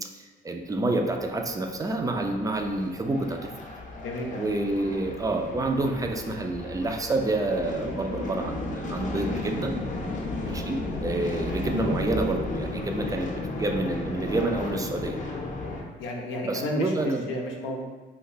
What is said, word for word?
ال المَيّة بتاعة العدس نفسها مع ال مع الحبوب بتاعة الفول. جميل و أوي. آه، وعندهم حاجة اسمها ال اللحسة ده برضه عبارة عن عن بيض بجبنة ماشي، آآ بجبنة معيّنة برضه، يعني جبنة كانت بتتجاب من ال من اليمن أو من السعودية. يعني يعني بس كمان مش مش مش مو